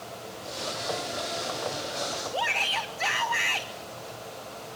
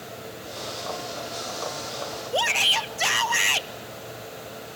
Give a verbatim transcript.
(no speech)